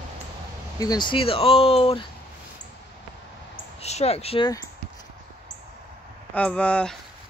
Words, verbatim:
You can see the old structure of uh,